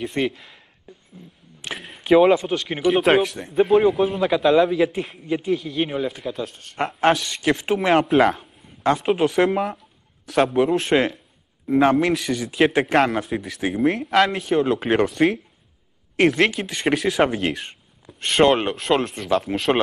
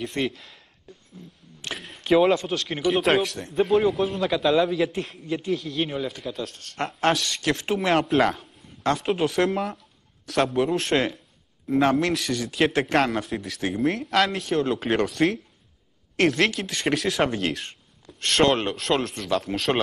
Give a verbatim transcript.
Και όλο αυτό το σκηνικό, κοιτάξτε, το οποίο δεν μπορεί ο κόσμος να καταλάβει γιατί, γιατί έχει γίνει όλη αυτή η κατάσταση. Α, ας σκεφτούμε απλά. Αυτό το θέμα θα μπορούσε να μην συζητιέται καν αυτή τη στιγμή αν είχε ολοκληρωθεί η δίκη της Χρυσής Αυγής. Σε, όλο, σε όλους τους βαθμούς,